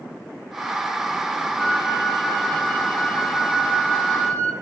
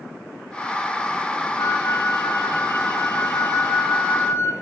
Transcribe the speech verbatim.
(no speech)